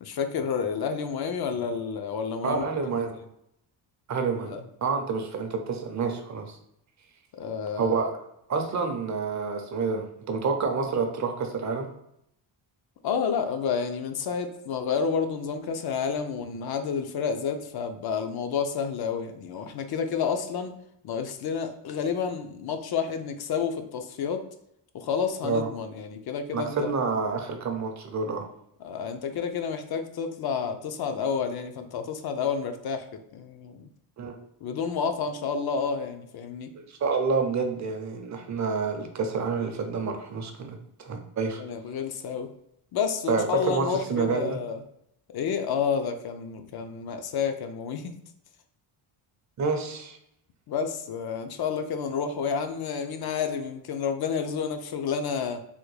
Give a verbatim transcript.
مش فاكر الاهلي وميامي ولا ال... ولا اه ميامي الاهلي وميامي. وانترست. اهلي وميامي. اه انت مش انت بتسأل، ماشي خلاص. آه... هو اصلا آه، اسمه ايه ده، انت متوقع مصر تروح كاس العالم؟ اه لا بقى يعني من ساعة ما غيروا برضو نظام كأس العالم وان عدد الفرق زاد فبقى الموضوع سهل اوي يعني. هو احنا كده كده اصلا ناقص لنا غالبا ماتش واحد نكسبه في التصفيات وخلاص اه هنضمن يعني. كده احنا كده انت كسبنا اخر كام ماتش دول اه. آه، انت كده كده محتاج تطلع تصعد اول يعني، فانت هتصعد اول مرتاح كده يعني مم. بدون مقاطعة ان شاء الله اه يعني ان فاهمني. شاء الله بجد، يعني ان احنا الكاس العالم اللي فات ده ما رحناش، كانت بايخه. كانت غلسة اوي بس وان شاء فاكر الله ماتش نروح السنغال كده. ده؟ ايه اه ده كان كان مأساة، كان مميت. ماشي. بس آه، ان شاء الله كده نروح ويا عم مين عارف يمكن ربنا يرزقنا بشغلانه